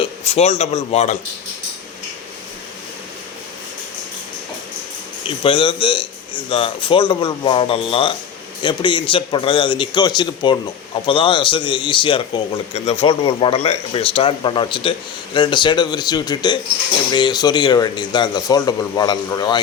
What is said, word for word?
Foldable model. இப்போ இது வந்து இந்த ஃபோல்டபுள் மாடலில் எப்படி இன்சர்ட் பண்ணுறது, அது நிற்க வச்சுட்டு போடணும். அப்போ தான் வசதி ஈஸியாக இருக்கும் உங்களுக்கு. இந்த ஃபோல்டபுள் மாடலில் இப்படி ஸ்டாண்ட் பண்ண வச்சுட்டு ரெண்டு சைடும் விரித்து விட்டுட்டு இப்படி சொருகிற வேண்டியது தான் இந்த ஃபோல்டபுள் மாடல் வாங்கி